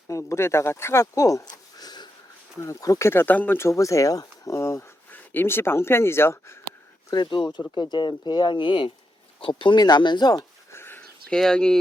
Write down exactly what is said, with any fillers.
어, 물에다가 타갖고 어, 그렇게라도 한번 줘보세요. 어, 임시 방편이죠. 그래도 저렇게 이제 배양이 거품이 나면서 배양이